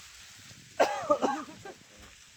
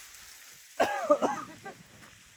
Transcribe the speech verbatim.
(no speech)